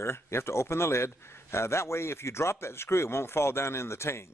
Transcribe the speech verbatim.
You have to open the lid. Uh, that way, if you drop that screw, it won't fall down in the tank.